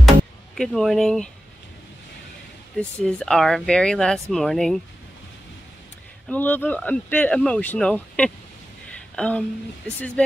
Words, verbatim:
Good morning. This is our very last morning. I'm a little bit, a bit emotional. um, this has been